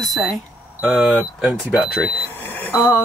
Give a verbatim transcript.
Say? Uh, empty battery. Oh.